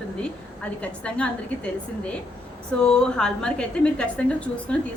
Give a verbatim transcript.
ఉంటుంది, అది ఖచ్చితంగా అందరికీ తెలిసిందే. సో హాల్మార్క్ అయితే మీరు ఖచ్చితంగా చూసుకొని